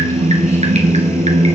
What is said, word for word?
(no speech)